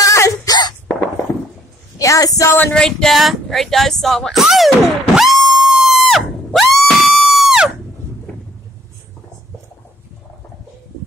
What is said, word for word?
Yeah, I saw one right there. Right there, I saw one. Oh!